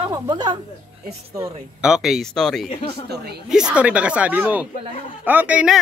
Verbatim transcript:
Story. Okay, story. History. History ba kasabi mo? Okay na.